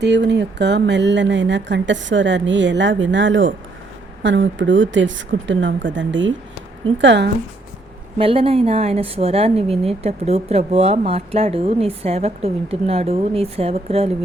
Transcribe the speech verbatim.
దేవుని యొక్క మెల్లనైన కంఠస్వరాన్ని ఎలా వినాలో మనం ఇప్పుడు తెలుసుకుంటున్నాం కదండి. ఇంకా మెల్లనైన ఆయన స్వరాన్ని వినేటప్పుడు ప్రభువా మాట్లాడు, నీ సేవకుడు వింటున్నాడు, నీ సేవకురాలు